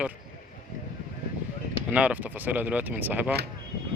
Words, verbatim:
هنعرف تفاصيلها دلوقتي من صاحبها.